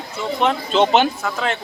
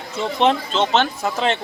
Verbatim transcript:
चोपन्न चोपन्न सतरा